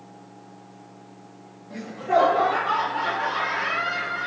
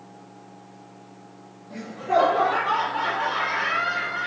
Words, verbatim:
(no speech)